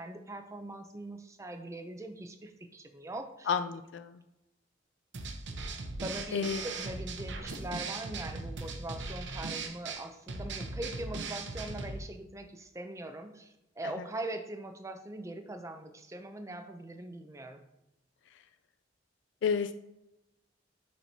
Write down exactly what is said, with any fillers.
Kendi performansımı nasıl sergileyebileceğim hiçbir fikrim yok. Anladım. Bana bir Eee katabileceğin bir şeyler var mı yani bu motivasyon kaybımı aslında kayıp bir motivasyonla ben işe gitmek istemiyorum. Eee, o Evet. kaybettiğim motivasyonu geri kazanmak istiyorum ama ne yapabilirim bilmiyorum. Eee